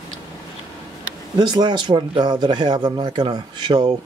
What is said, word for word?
This last one uh, that I have, I'm not going to show.